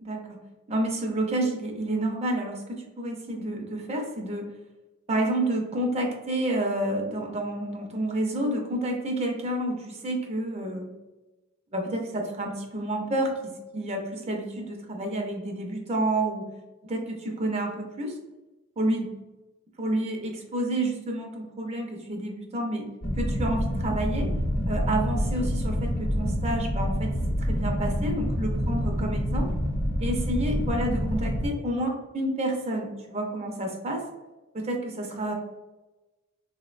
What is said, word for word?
D'accord. Non, mais ce blocage, il est il est normal. Alors ce que tu pourrais essayer de de faire, c'est de par exemple, de contacter, heu, dans dans dans ton réseau, de contacter quelqu'un où tu sais que, heu, bah, peut-être que ça te ferait un petit peu moins peur, qui s qui a plus l'habitude de travailler avec des débutants ou peut-être que tu connais un peu plus, pour lui pour lui exposer justement ton problème, que tu es débutant, mais que tu as envie de travailler. Heu, avancer aussi sur le fait que ton stage, bah, en fait, s'est très bien passé, donc le prendre comme exemple et essayer, voilà, de contacter au moins une personne. Tu vois comment ça se passe. Peut-être que ça sera